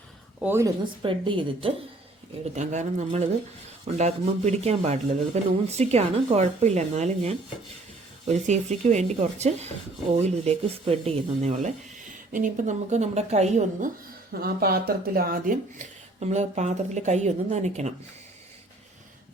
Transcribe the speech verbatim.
ഓയിലൊന്ന് spread ചെയ്തിട്ട് എടുക്കാം. കാരണം നമ്മളിത് ഉണ്ടാക്കുമ്പം പിടിക്കാൻ പാടില്ലല്ലോ. ഇതിപ്പോൾ നോൺ സ്റ്റിക്കാണ്, കുഴപ്പമില്ല. എന്നാലും ഞാൻ ഒരു സേഫ്റ്റിക്ക് വേണ്ടി കുറച്ച് ഓയിൽ ഇതിലേക്ക് സ്പ്രെഡ് ചെയ്യുന്നതേ ഉള്ളൂ. ഇനിയിപ്പോൾ നമുക്ക് നമ്മുടെ കൈ ഒന്ന് ആ പാത്രത്തിൽ ആദ്യം നമ്മൾ പാത്രത്തിൽ കൈ ഒന്ന് നനയ്ക്കണം.